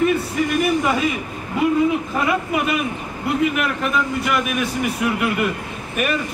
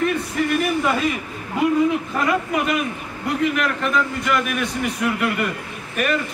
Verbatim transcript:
Bir sivilin dahi burnunu kanatmadan bugünlere kadar mücadelesini sürdürdü. Eğer